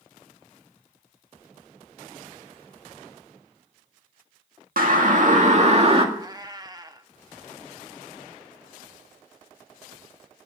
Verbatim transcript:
(no speech)